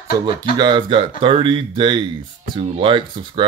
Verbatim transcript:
So look, you guys got thirty days to like, subscribe.